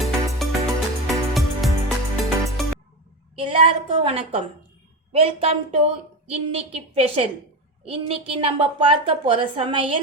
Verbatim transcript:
எல்லாருக்கும் வணக்கம். Welcome to இன்னைக்கு ஸ்பெஷல். இன்னைக்கு நம்ம பார்க்க போகிற சமையல்